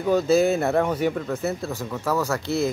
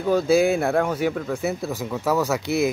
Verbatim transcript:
Amigos de Naranjo siempre presente, nos encontramos aquí en